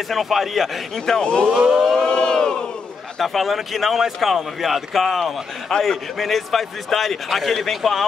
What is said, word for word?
você não faria. Então... Oh! Tá falando que não, mas calma, viado, calma. Aí, Menezes faz freestyle, aqui ele vem com a alma.